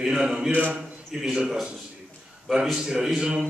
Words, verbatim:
Война на мира и безопасности, борьбе с терроризмом,